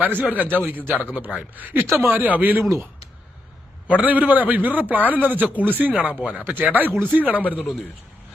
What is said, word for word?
പരസ്യമായിട്ട് കഞ്ചാവ് വലിച്ച് നടക്കുന്ന പ്രായം ഇഷ്ടംമാതിരി അവൈലബിളുമാണ്. ഉടനെ ഇവർ പറയാം അപ്പൊ ഇവരുടെ പ്ലാൻ എന്താണെന്ന് വെച്ചാൽ കുളിസിയും കാണാൻ പോകാനാണ്. അപ്പൊ ചേട്ടായി കുളിസിയും കാണാൻ വരുന്നുണ്ടോ എന്ന് ചോദിച്ചു.